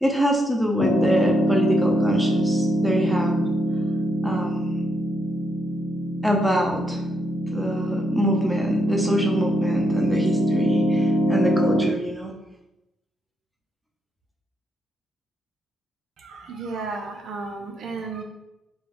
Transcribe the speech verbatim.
It has to do with the political conscience they have um, about the movement, the social movement, and the history and the culture. You know. Yeah, um, and